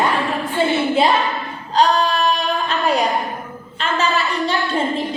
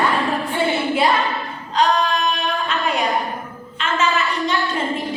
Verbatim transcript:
Sehingga uh, apa ya, antara ingat dan tidak